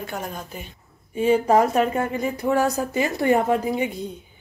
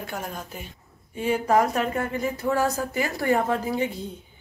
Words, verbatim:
तड़का लगाते हैं। ये दाल तड़का के लिए थोड़ा सा तेल, तो यहाँ पर देंगे घी।